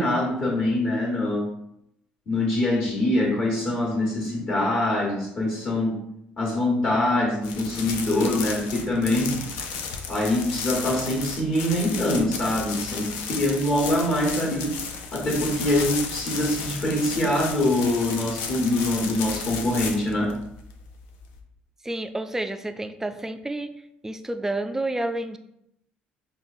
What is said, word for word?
errado também, né, no no dia a dia, quais são as necessidades, quais são as vontades do consumidor, né? Porque também a gente precisa estar sempre se reinventando, sabe? Sempre criando algo a mais ali, até porque a gente precisa se diferenciar do nosso, do, do nosso concorrente, né? Sim, ou seja, você tem que estar sempre estudando e além